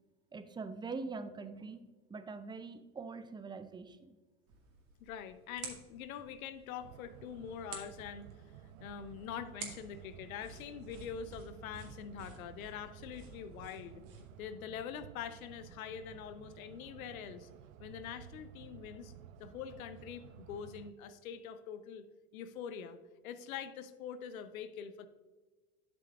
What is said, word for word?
It's a very young country, but a very old civilization. Right, and you know, we can talk for two more hours and um, not mention the cricket. I've seen videos of the fans in Dhaka. They are absolutely wild. The, the level of passion is higher than almost anywhere else. When the national team wins, the whole country goes in a state of total euphoria. It's like the sport is a vehicle for